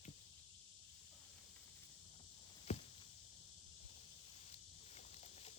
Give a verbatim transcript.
(no speech)